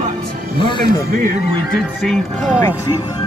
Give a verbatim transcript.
But, not in the beard, we did see oh. Pixie.